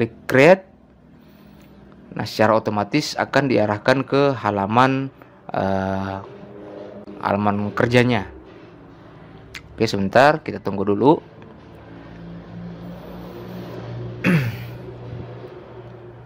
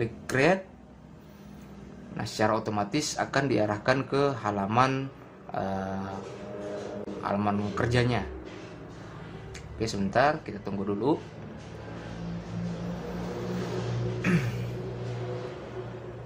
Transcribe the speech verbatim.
klik create. Nah, secara otomatis akan diarahkan ke halaman uh, halaman kerjanya. Oke, sebentar kita tunggu dulu.